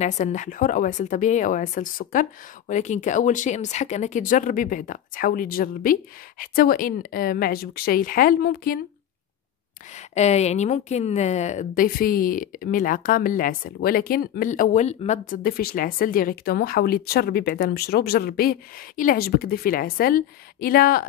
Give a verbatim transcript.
عسل النحل الحر أو عسل طبيعي أو عسل السكر، ولكن كأول شيء نصحك أنك تجربي بعدا، تحاولي تجربي حتى وإن ما عجبك شيء الحال ممكن آه يعني ممكن آه تضيفي ملعقه من العسل، ولكن من الاول ما تضيفيش العسل ديريكتومون، حاولي تشربي بعد المشروب، جربيه الى عجبك ضيفي العسل، الى